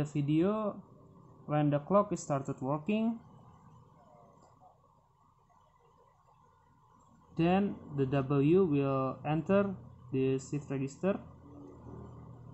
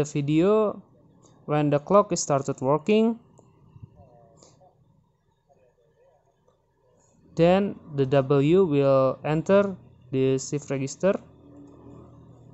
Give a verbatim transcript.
the video when the clock started working, then the W will enter the shift register.